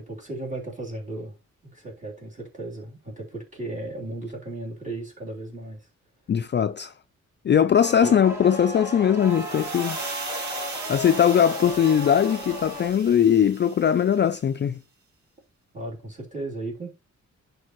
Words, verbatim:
pouco você já vai estar fazendo o que você quer, tenho certeza. Até porque o mundo está caminhando para isso cada vez mais. De fato. E é o processo, né? O processo é assim mesmo, a gente tem que aceitar a oportunidade que tá tendo e procurar melhorar sempre. Claro, com certeza. E com